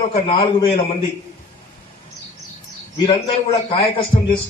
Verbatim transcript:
ఒక నాలుగు వేల మంది వీరందరూ కూడా కాయకష్టం చేస్తున్నారు.